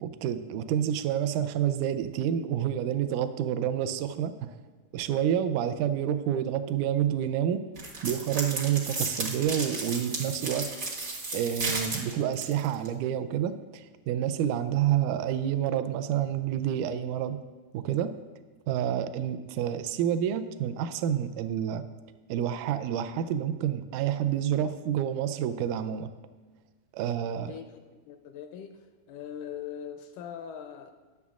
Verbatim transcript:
وبت... وتنزل شوية مثلا خمس دقايق دقيقتين، وبعدين يتغطوا بالرملة السخنة شوية، وبعد كده بيروحوا يتغطوا جامد ويناموا، بيخرج منهم الطاقة السلبية. وفي نفس الوقت آه، بتبقى سياحة علاجية وكده للناس اللي عندها أي مرض مثلا جلدي، أي مرض وكده. فال- فسيوة ديت من أحسن ال- الواحات الواحات اللي ممكن أي حد يزورها في جوه مصر وكده عموما. آه، صحيح يا صديقي. آه،